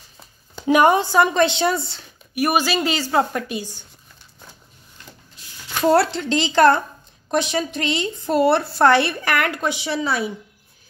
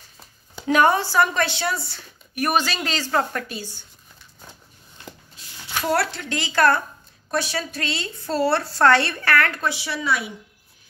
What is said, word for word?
Now some questions using these properties. Fourth D ka question three, four, five and question nine.